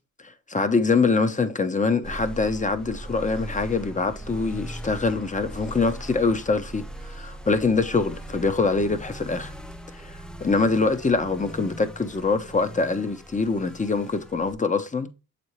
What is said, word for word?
فعادي اكزامبل اللي مثلا كان زمان حد عايز يعدل صورة او يعمل حاجة بيبعت له يشتغل ومش عارف، ممكن يقعد كتير قوي يشتغل فيه، ولكن ده شغل فبياخد عليه ربح في الاخر. انما دلوقتي لا، هو ممكن بتكة زرار في وقت اقل بكتير ونتيجة ممكن تكون افضل اصلا.